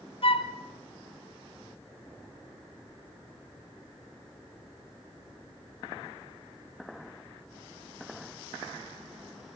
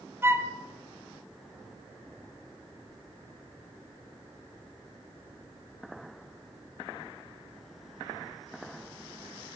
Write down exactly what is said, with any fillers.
(no speech)